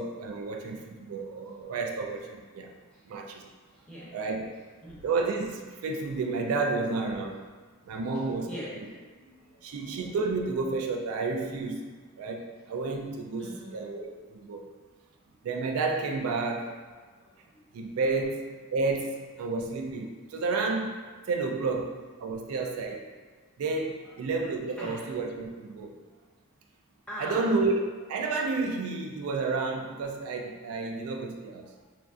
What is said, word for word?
um, watching football, or why I stopped watching, yeah, matches. Yeah. Right? There was this fateful day, my dad was not around. My mom was Yeah. helping. She she told me to go fetch water. I refused. Right? I went to go s- uh, watch football. Then my dad came back. He bet, ate, and was sleeping. It was around ten o'clock. I was still outside. Then eleven o'clock, I was still watching football. I don't Ah. know. I never knew he, he was around because I, I did not go to the house.